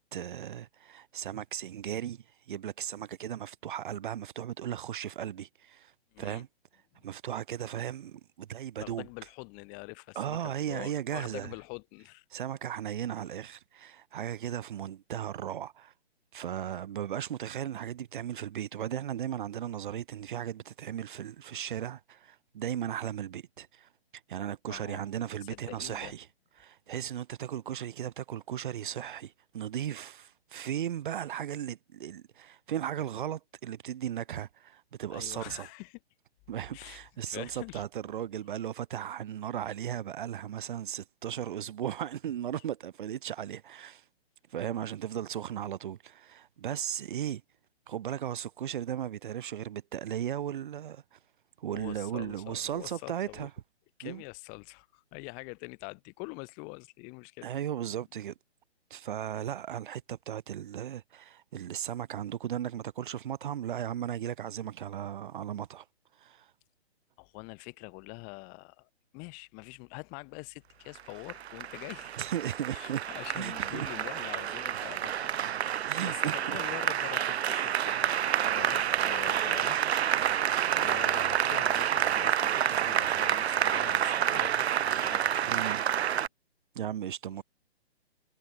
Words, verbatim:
آه، سمك سنجاري، يجيب لك السمكة كده مفتوحة، قلبها مفتوح، بتقول لك خش في قلبي. فاهم؟ امم. مفتوحة كده، فاهم؟ دايبة تاخدك دوب. بالحضن دي، عارفها السمكة اه، هي بتبقى هي واخدك جاهزة. بالحضن. سمكة حنينة على الآخر. حاجة كده في منتهى الروعة. فمببقاش متخيل ان الحاجات دي بتتعمل في البيت. وبعدين احنا دايما عندنا نظرية ان في حاجات بتتعمل في ال- في الشارع دايما احلى من البيت. يعني انا ما الكشري هو عندنا في البيت هنا صدقيني صحي. ده. تحس ان انت بتاكل الكشري كده، بتاكل كشري صحي نظيف. فين بقى الحاجة اللي ال- فين الحاجة الغلط اللي بتدي النكهة؟ بتبقى ايوه. الصلصة. فاهم؟ الصلصة فعلا. بتاعت الراجل بقى اللي هو فتح النار عليها بقالها مثلا ستاشر اسبوع النار ما اتقفلتش عليها. فاهم؟ عشان تفضل سخنة على طول. بس ايه، خد بالك، هو أصل الكشري ده ما بيتعرفش غير بالتقلية وال... هو وال... وال... الصلصة هو والصلصة الصلصة بتاعتها. برضه. مم. الكيمياء الصلصة. أي حاجة تاني تعدي، كله مسلوق أصلي، إيه المشكلة؟ ايوه بالظبط كده. فلا الحتة بتاعت ال... ال- السمك عندكم ده انك ما تاكلش في مطعم، لا يا عم انا هجيلك اعزمك على على مطعم. هو أنا الفكرة كلها ماشي، مفيش م... هات معاك بقى الست أكياس فوار وأنت جاي عشان الكل اللي إحنا عاوزينه هنعمله. بس خلينا نجرب مرة كفتة كده، إيه عارف؟ آه، ولفيها بالبيض بالمقلي، ميكس كده، ميكس حلو أوي. مم. يا عم قشطة.